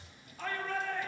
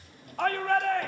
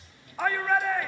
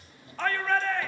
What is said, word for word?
Are you ready?